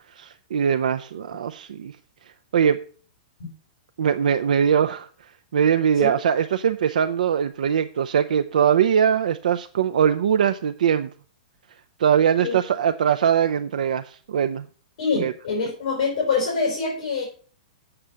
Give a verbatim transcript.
y demás. No, sí. Oye, me, me, me dio, me dio envidia. O Sí, sea, estás empezando el proyecto, o sea que todavía estás con holguras de tiempo. Todavía no estás sí. atrasada en entregas. Bueno, bueno. Y en este momento, por eso te decía que